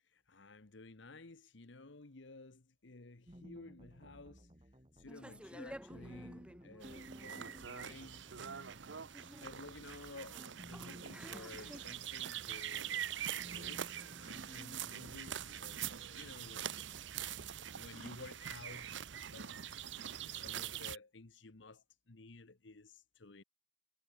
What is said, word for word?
I'm doing nice, you know, just uh, here in my house, sitting on my facile Il a beaucoup, couch, beaucoup aimé. and Pizza X là, d'accord. and looking up for something to eat. And always, like, you know, when when you work out, like one of the things you must need is to